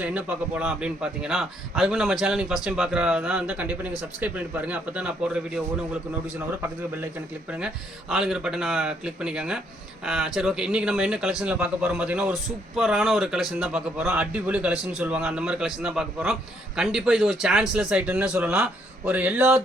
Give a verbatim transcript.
என்ன பார்க்க போகலாம் அப்படின்னு பார்த்தீங்கன்னா, அதுக்கு நம்ம சேனல் நீங்கள் ஃபஸ்ட் டைம் பார்க்குறதா இருந்தால் கண்டிப்பாக நீங்கள் சப்ஸ்கிரைப் பண்ணிட்டு பாருங்கள். அப்போ தான் நான் போடுற வீடியோ ஒன்று உங்களுக்கு நோட்டிஃபிகேஷன் வரும். பக்கத்துக்கு பெல் ஐக்கனை கிளிக் பண்ணுங்கள், ஆளுங்கிற பட்டனை கிளிக் பண்ணிக்கோங்க. சரி, ஓகே. இன்றைக்கி நம்ம என்ன கலெக்ஷனில் பார்க்க போகிறோம் பார்த்தீங்கன்னா, ஒரு சூப்பரான ஒரு கலெக்ஷன் தான் பார்க்க போகிறோம். அடிப்பொலி கலெக்ஷன் சொல்லுவாங்க, அந்த மாதிரி கலெக்ஷன் தான் பார்க்க போகிறோம். கண்டிப்பாக இது ஒரு சான்ஸ்லெஸ் ஐட்டம்னு சொல்லலாம். ஒரு எல்லா